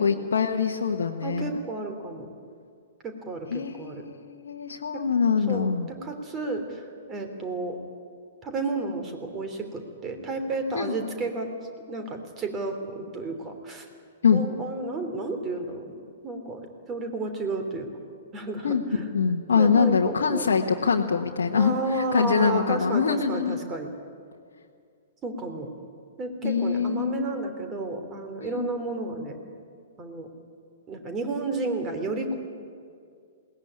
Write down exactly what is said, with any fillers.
構いっぱいありそうだあ、結ね。構あるかも。結構ある、結構ある。へえ、そで、うなんだ。そう。で、かつ、えっと、食べ物もすごい美味しくって、台北と味うん。付けがつなんか違うというか、なうん。あれ、なん、なんて言うんだろう。なんか、調理法が違うというか、なんか、うん。うんうん。あ、で、となんだろう。にかく、関西と関東みたいな感じなああ、のかな。確かに確かに確かに。そうかも。で、へ結構ね、甘めなんだえ。けど、あの、いろんなものがね、あの、なんか日本人がより